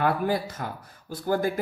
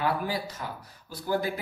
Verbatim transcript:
हाथ में था। उसके बाद देखते हैं